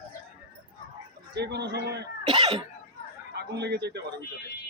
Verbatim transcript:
যে কোনো সময় আগুন লেগে যেতে পারে ভিতরে।